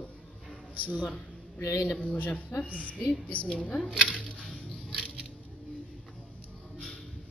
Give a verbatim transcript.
تمر بالعنب المجفف، الزبيب، بسم الله.